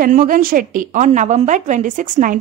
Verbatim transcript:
Shanmugan Shetty on November twenty-sixth, nineteen